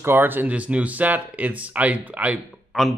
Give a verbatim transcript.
cards in this new set. It's I I on